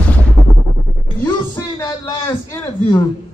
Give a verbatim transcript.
If you seen that last interview,